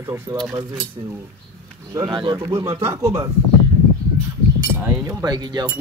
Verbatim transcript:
usalama zesi huo. Sasa tuwe matako basi. Na nyumba ikija